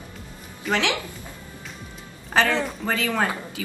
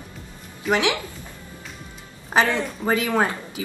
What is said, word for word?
You want it? I don't, what do you want? Do you